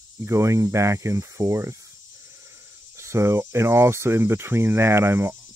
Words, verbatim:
going back and forth. So, and also in between that, I'm